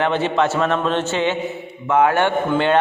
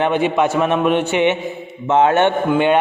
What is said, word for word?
પછી પાંચમા નંબર છે બાળક મેળા